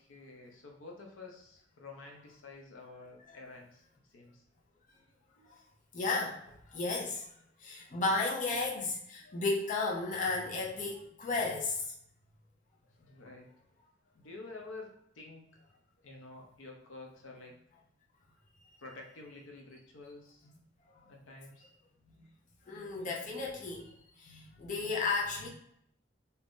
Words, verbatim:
Okay, so both of us romanticize our events, it seems. Yeah, yes. Buying eggs become an epic quest. Right. Do you ever think, you know, your quirks are like protective little rituals at times? Mm, definitely. They actually